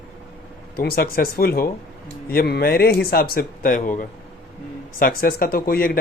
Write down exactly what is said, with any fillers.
तुम सक्सेसफुल हो ये मेरे हिसाब से तय होगा। सक्सेस का तो कोई एक